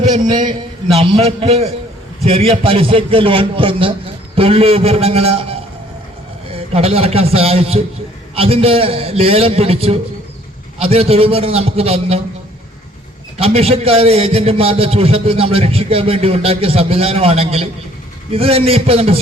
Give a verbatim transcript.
തന്നെ നമ്മൾക്ക് ചെറിയ പലിശയ്ക്ക് ലോൺ തന്ന് തൊഴിൽ ഉപകരണങ്ങൾ കടലിറക്കാൻ സഹായിച്ചു. അതിന്റെ ലേലം പിടിച്ചു. അതിന്റെ തൊഴിലുപകരണം നമുക്ക് തന്നു. കമ്മീഷൻകാരെ ഏജന്റുമാരുടെ ചൂഷണത്തിൽ നമ്മളെ രക്ഷിക്കാൻ വേണ്ടി ഉണ്ടാക്കിയ സംവിധാനമാണെങ്കിൽ ഇത് തന്നെ ഇപ്പൊ നമ്മൾ